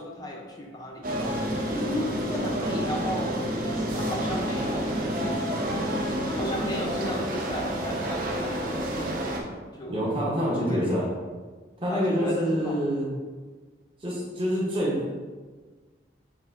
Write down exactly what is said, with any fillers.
说他有去巴黎，然后好像没有，好像没有这样比赛，有他他有去比赛，他那个就是就是就是最。